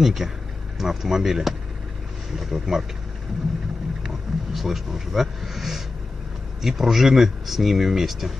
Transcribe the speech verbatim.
на автомобиле вот этой вот марки. Вот, слышно уже, да? И пружины с ними вместе.